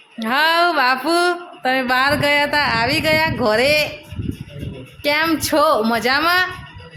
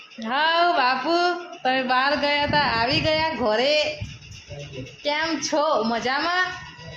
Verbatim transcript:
હા બાપુ, તમે બહાર ગયા હતા, આવી ગયા ઘરે. કેમ છો? મજામાં?